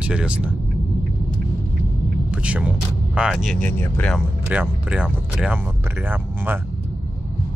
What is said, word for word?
Интересно. Почему? А, не-не-не, прямо, прямо, прямо, прямо, прямо.